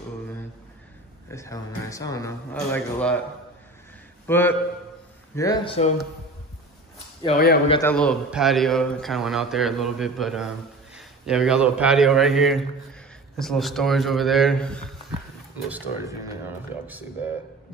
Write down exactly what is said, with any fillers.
Oh man, that's hella nice. I don't know, I like it a lot. But yeah, so yeah, oh yeah, we got that little patio. Kind of went out there a little bit, but um, yeah, we got a little patio right here. There's a little storage over there. A little storage unit. I don't know if y'all can see that.